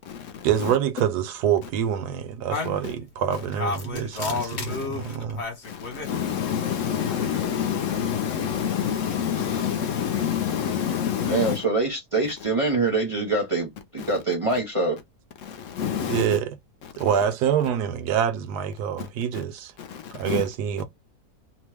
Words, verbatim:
It's really because it's four people in here. That's right. Why they popping in. Conflict all removed. The plastic with it. Damn, so they they still in here. They just got they they got their mics off. Yeah. Well, I still don't even got his mic off. He just, I guess he